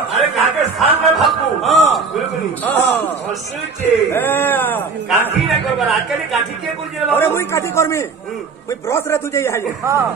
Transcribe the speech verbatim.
अरे काके सांग में फक्कू बिल्कुल सुची काठी ने करबा आजकल काठी के बोल जे अरे मुई काठी करमी मुई ब्रश रे तुझे यहाँ